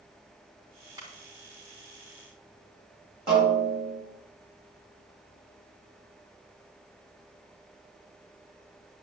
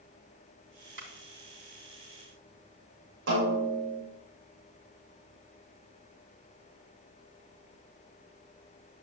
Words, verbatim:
(no speech)